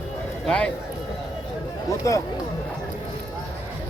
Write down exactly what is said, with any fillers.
काय होतं